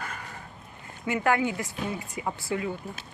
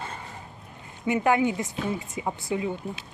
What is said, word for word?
ментальні дисфункції абсолютно.